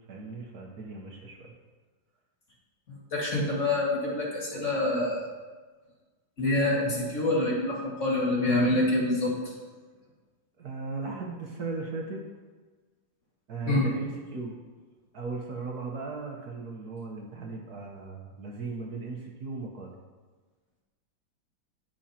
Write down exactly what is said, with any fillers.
فاهمني؟ فالدنيا ماشية شوية. بدكش انت بقى بيجيب لك اسئله اللي هي ام سي كيو، ولا بيجيب لك مقالي، ولا بيعمل لك ايه بالظبط؟ آه لحد السنة اللي فاتت آه كان ام سي كيو. أول سنة رابعة بقى خلوا إن هو الامتحان يبقى مزيج ما بين ام سي كيو ومقالي.